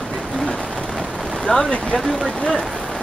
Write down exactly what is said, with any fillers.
Dominic, you gotta do it like this.